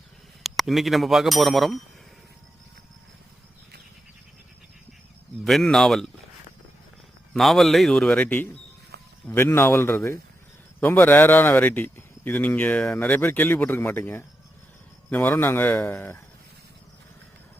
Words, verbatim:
இன்றைக்கி நம்ம பார்க்க போகிற மரம் வெண் நாவல். நாவலில் இது ஒரு வெரைட்டி. வெண் நாவல்ன்றது ரொம்ப ரேரான வெரைட்டி. இது நீங்கள் நிறைய பேர் கேள்விப்பட்டிருக்க மாட்டீங்க. இந்த மரம் நாங்கள்